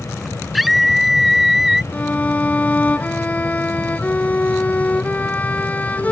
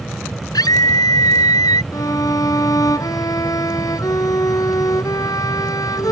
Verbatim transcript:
(no speech)